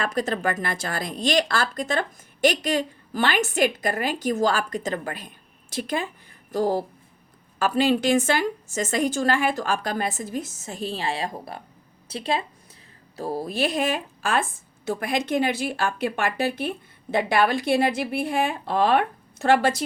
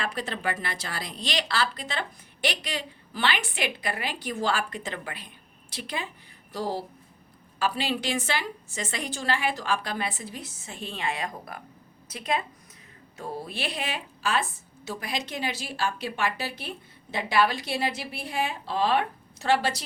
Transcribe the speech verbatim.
आपकी तरफ बढ़ना चाह रहे हैं, ये आपकी तरफ एक माइंड सेट कर रहे हैं कि वो आपकी तरफ बढ़ें, ठीक है। तो आपने इंटेंशन से सही चुना है तो आपका मैसेज भी सही आया होगा, ठीक है। तो ये है आज दोपहर की एनर्जी आपके पार्टनर की। द डेविल की एनर्जी भी है और थोड़ा बची